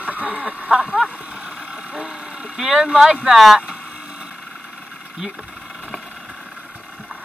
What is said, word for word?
He didn't like that. You...